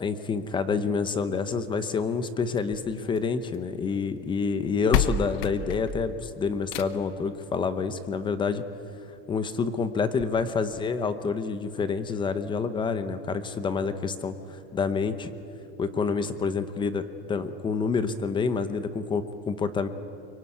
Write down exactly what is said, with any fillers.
enfim, cada dimensão dessas vai ser um especialista diferente, né? E, e, e eu sou da, da ideia, até estudei no mestrado um autor que falava isso, que na verdade um estudo completo ele vai fazer autores de diferentes áreas dialogarem, né? O cara que estuda mais a questão da mente, o economista, por exemplo, que lida com números também, mas lida com comportamento